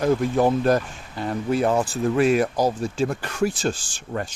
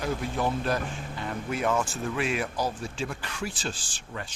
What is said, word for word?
over yonder, and we are to the rear of the Democritus restaurant.